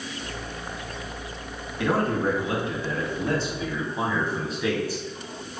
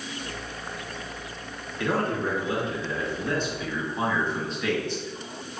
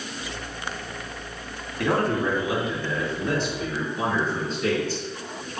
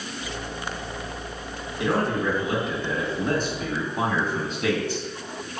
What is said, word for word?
It ought to be recollected that less will be required from the states.